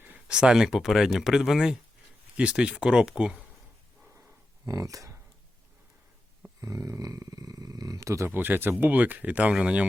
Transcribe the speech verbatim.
Сальник попередньо придбаний, який стоїть в коробку. От. Тут, виходить, бублик, і там вже на ньому